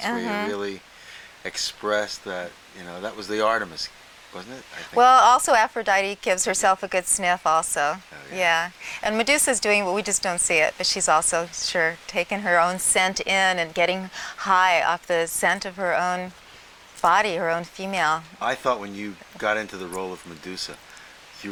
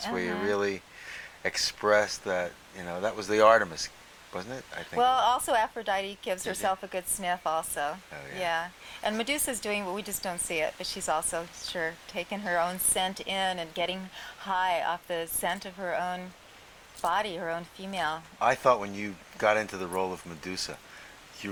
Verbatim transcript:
That's uh-huh. where you really expressed that, you know, that was the Artemis, wasn't it? I think. Well, also Aphrodite gives herself a good sniff also. Oh, yeah. yeah. And Medusa's doing what we just don't see it, but she's also, sure, taking her own scent in and getting high off the scent of her own body, her own female. I thought when you got into the role of Medusa, you